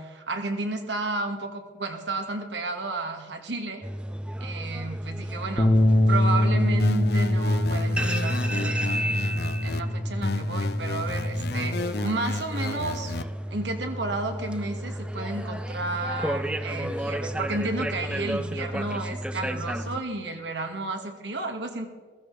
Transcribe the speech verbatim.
Argentina está un poco, bueno, está bastante pegado a, a Chile, eh, pues dije, bueno, probablemente no pueda encontrar eh, en la fecha en la que voy, pero a ver, este, más o menos, ¿en qué temporada o qué meses se puede encontrar? Corriendo eh, Mormores, porque entiendo que ahí el invierno es caluroso y el verano hace frío, algo así.